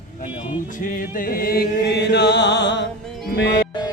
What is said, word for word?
तुझे देखना मैं